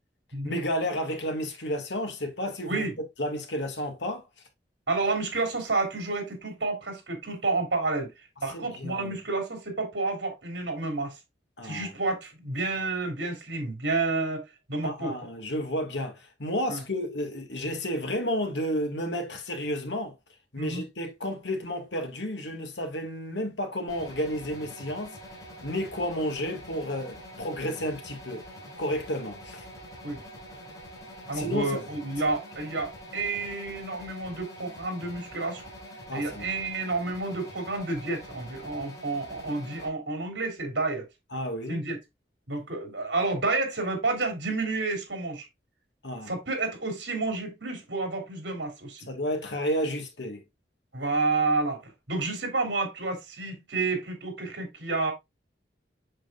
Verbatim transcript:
Mes galères avec la musculation, je sais pas si vous Oui. faites de la musculation ou pas. Alors, la musculation, ça a toujours été tout le temps, presque tout le temps en parallèle. Ah, Par c'est contre, moi, la bien. musculation, c'est pas pour avoir une énorme masse. C'est juste Ah, pour être bien, bien slim, bien dans ma peau, quoi. ah, je vois bien. Moi, ce Ouais. que euh, j'essaie vraiment de me mettre sérieusement, mais Mhm. j'étais complètement perdu. Je ne savais même pas comment organiser mes séances, ni quoi manger pour euh, progresser un petit peu correctement. Oui. Alors, Sinon, ça, euh, il y a, il y a énormément de programmes de musculation et ah, il y c'est- a énormément de programmes de diète. On, on- on- on dit, en, en anglais, c'est diet. ah C'est une oui. diète. Donc, euh, alors, diet, ça ne veut pas dire diminuer ce qu'on mange. Ça Ah, peut être aussi manger plus pour avoir plus de masse ça aussi. doit être réajusté. Voilà. Donc, je sais pas, moi, toi, si tu es plutôt quelqu'un qui a